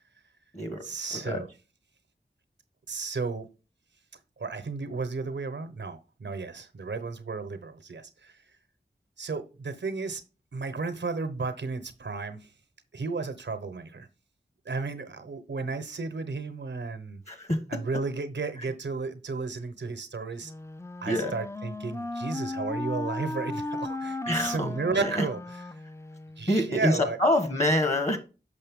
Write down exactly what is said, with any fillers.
Neighbor. So, Okay. so, or I think it was the other way around. No, no, yes, the red ones were liberals. Yes. So the thing is, my grandfather back in its prime, he was a troublemaker. I mean, uh, when I sit with him and and really get get, get to li- to listening to his stories, I Yeah. start thinking, Jesus, how are you alive right now? It's a Oh man. miracle. He, Yeah, he's a like tough man. Huh?